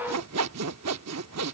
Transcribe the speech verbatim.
(no speech)